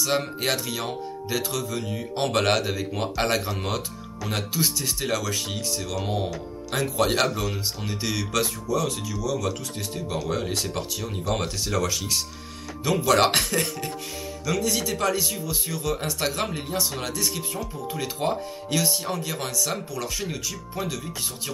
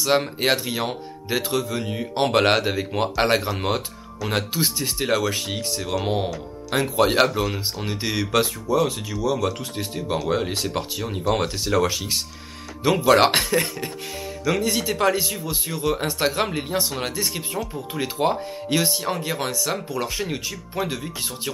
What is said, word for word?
Sam et Adrien d'être venus en balade avec moi à la Grande Motte. On a tous testé la Washi X, c'est vraiment incroyable, on n'était pas sûr quoi, on s'est dit ouais on va tous tester, ben ouais allez c'est parti, on y va, on va tester la Washi X. Donc voilà. Donc n'hésitez pas à les suivre sur Instagram, les liens sont dans la description pour tous les trois, et aussi Enguerrand et Sam pour leur chaîne YouTube Point de Vue qui sortiront